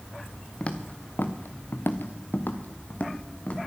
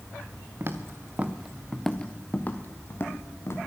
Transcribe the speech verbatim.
(no speech)